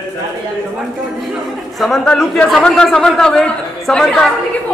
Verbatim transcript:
Samantha, look here. Samantha, Samantha, wait. Samantha.